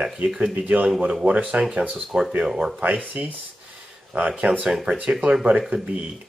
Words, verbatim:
You could be dealing with a water sign, Cancer, Scorpio, or Pisces, uh, Cancer in particular, but it could be